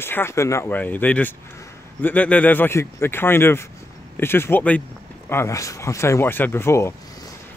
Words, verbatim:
just happen that way. They just, there's like a, a kind of, it's just what they, oh, that's, I'm saying what I said before.